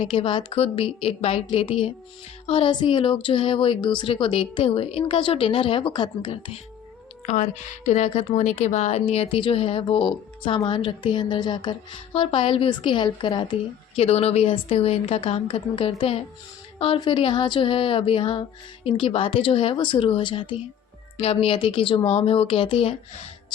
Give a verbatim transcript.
के बाद खुद भी एक बाइट लेती है और ऐसे ये लोग जो है वो एक दूसरे को देखते हुए इनका जो डिनर है वो ख़त्म करते हैं। और डिनर ख़त्म होने के बाद नियति जो है वो सामान रखती है अंदर जाकर और पायल भी उसकी हेल्प कराती है। ये दोनों भी हंसते हुए इनका काम ख़त्म करते हैं और फिर यहाँ जो है अब यहाँ इनकी बातें जो है वो शुरू हो जाती हैं। अब नियति की जो मॉम है वो कहती है